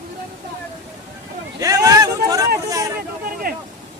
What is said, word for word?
ए भाई वो छोरा पड़ जाएगा।